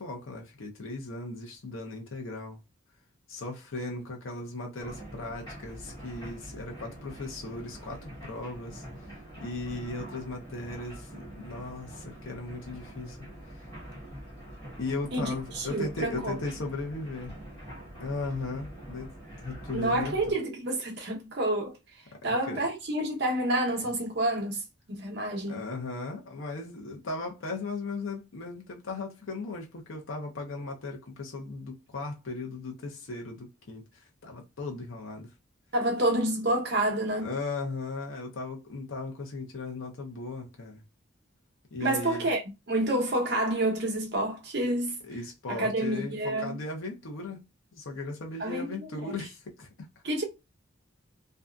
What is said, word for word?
foco, né? Fiquei três anos estudando integral, sofrendo com aquelas matérias práticas que era quatro professores, quatro provas e outras matérias, nossa, que era muito difícil. E eu E tava, eu difícil tentei, pra eu tentei qual? sobreviver. Aham, dentro tudo Não ali. acredito que você trancou. Tava pertinho de terminar, não são cinco anos? Enfermagem? Aham, mas eu tava perto, mas ao mesmo tempo, mesmo tempo tava ficando longe, porque eu tava pagando matéria com o pessoal do quarto período, do terceiro, do quinto. Tava todo enrolado. Tava todo desblocado, né? Aham, eu tava, não tava conseguindo tirar nota boa, cara. E Mas por aí, quê? Muito focado em outros esportes, esporte academia, focado em aventura. Só queria saber de aventura. aventura. Que tipo